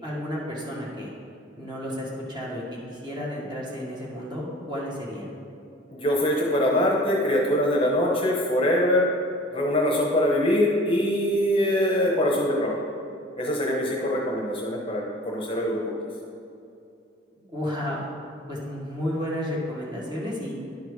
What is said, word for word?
alguna persona que no los ha escuchado y quisiera adentrarse en ese mundo, ¿cuáles serían? Yo fui hecho para amarte, Criaturas de la Noche, Forever, Una Razón para Vivir y eh, Corazón de Rock. Esas serían mis cinco recomendaciones para conocer el grupo Kiss. Wow, pues muy buenas recomendaciones y